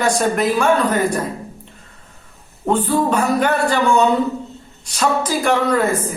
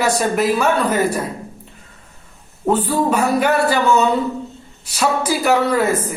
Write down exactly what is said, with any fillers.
কাছে বেঈমান হয়ে যায়। উযু ভাঙ্গার যেমন সাতটি কারণ রয়েছে,